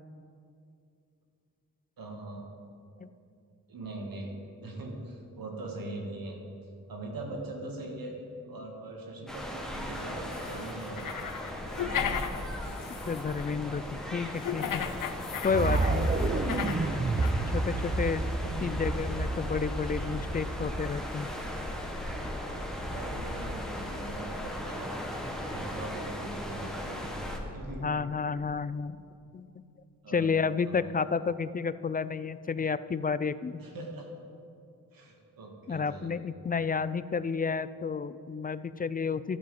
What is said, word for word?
नहीं नहीं वो तो सही नहीं है। अमिताभ बच्चन तो सही है, और शशि कपूर तो नहीं है, धर्मेंद्र होगा। तो धर्मेंद्र की, ठीक है ठीक है, कोई बात नहीं। छोटे छोटे चीज जगह में तो बड़ी बड़ी मिस्टेक होते रहते हैं। हाँ हाँ हाँ हाँ। चलिए, अभी तक खाता तो किसी का खुला नहीं है, चलिए आपकी बारी है। ओके और आपने चलो। इतना याद ही कर लिया है तो मैं भी, चलिए उसी